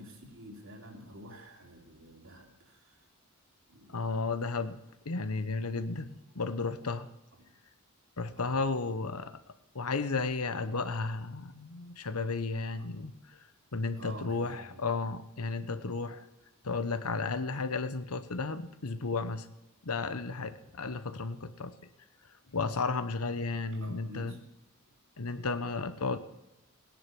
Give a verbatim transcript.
نفسي فعلا اروح دهب. اه دهب يعني جميلة جدا، برضو رحتها. رحتها و... وعايزة هي أجواءها شبابية يعني. وإن أنت اه تروح، حقيقي. اه يعني أنت تروح تقعد لك على أقل حاجة، لازم تقعد في دهب أسبوع مثلا. ده أقل حاجة، أقل فترة ممكن تقعد فيها. وأسعارها مش غالية يعني. إن اه أنت، بص. إن أنت ما تقعد